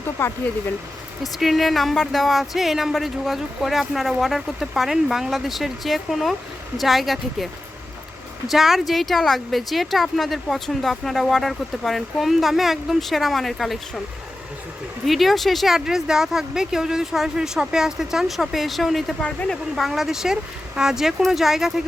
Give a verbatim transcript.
তো পাঠিয়ে দিবেন। স্ক্রিনে নাম্বার দেওয়া আছে, এই নাম্বারে যোগাযোগ করে আপনারা অর্ডার করতে পারেন বাংলাদেশের যে কোনো জায়গা থেকে। যার যেইটা লাগবে, যেটা আপনাদের পছন্দ আপনারা অর্ডার করতে পারেন, কম দামে একদম সেরা মানের কালেকশন। ভিডিও শেষে অ্যাড্রেস দেওয়া থাকবে, কেউ যদি সরাসরি শপে আসতে চান শপে এসেও নিতে পারবেন এবং বাংলাদেশের যে কোনো জায়গা থেকে